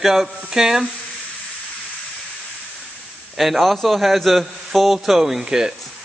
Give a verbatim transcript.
up cam, and also has a full towing kit.